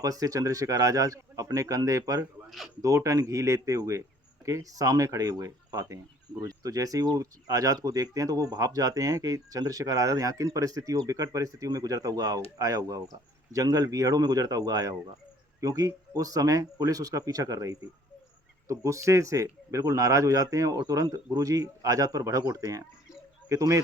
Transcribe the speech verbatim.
वापस से चंद्रशेखर आजाद अपने कंधे पर दो टन घी लेते हुए के सामने खड़े हुए पाते हैं गुरुजी। तो जैसे ही वो आज़ाद को देखते हैं तो वो भाप जाते हैं कि चंद्रशेखर आज़ाद यहाँ किन परिस्थितियों विकट परिस्थितियों में गुजरता हुआ आया हुआ होगा, जंगल बीहड़ों में गुजरता हुआ आया होगा, क्योंकि उस समय पुलिस उसका पीछा कर रही थी। तो गुस्से से बिल्कुल नाराज़ हो जाते हैं और तुरंत गुरुजी आज़ाद पर भड़क उठते हैं कि तुम्हें